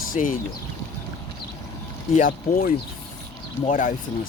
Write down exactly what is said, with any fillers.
conselho e apoio moral e financeiro.